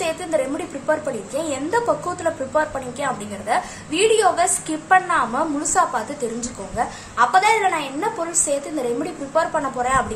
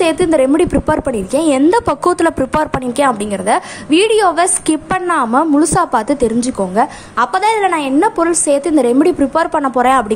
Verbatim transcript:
சேர்த்து இந்த remedy prepare பண்ணியிருக்கேன், எந்த பக்குவத்தில் ப்ரிப்பேர் பண்ணியிருக்கேன் அப்படிங்கிறத வீடியோவை ஸ்கிப் பண்ணாமல் முழுசாக பார்த்து தெரிஞ்சுக்கோங்க. அப்போ தான் இதில் நான் என்ன பொருள் சேர்த்து இந்த ரெமெடி ப்ரிப்பேர் பண்ண போகிறேன் அப்படி